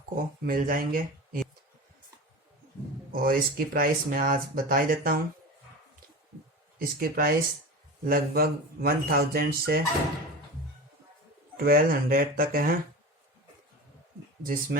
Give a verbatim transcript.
को मिल जाएंगे और इसकी प्राइस मैं आज बता ही देता हूँ। इसकी प्राइस लगभग वन थाउजेंड से ट्वेल्व हंड्रेड तक है, जिसमें